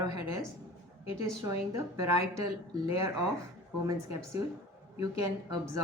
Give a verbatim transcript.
Head is, it is showing the parietal layer of Bowman's capsule. You can observe